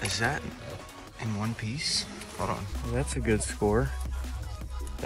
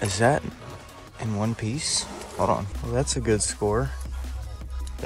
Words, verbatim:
Is that in one piece? Hold on. Well, that's a good score.